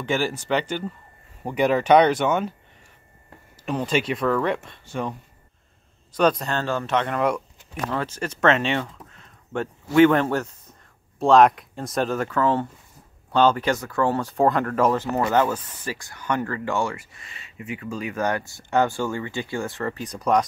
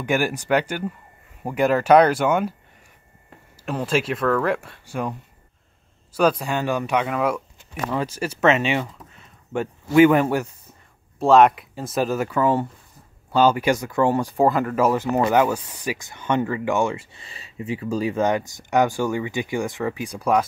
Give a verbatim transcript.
We'll get it inspected, we'll get our tires on, and we'll take you for a rip. So so that's the handle I'm talking about. You know, it's it's brand new, but we went with black instead of the chrome. Well, because the chrome was four hundred dollars more. That was six hundred dollars, if you could believe that. It's absolutely ridiculous for a piece of plastic.